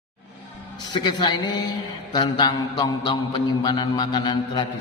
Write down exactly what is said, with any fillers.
Sketsa ini tentang tong-tong penyimpanan makanan tradisional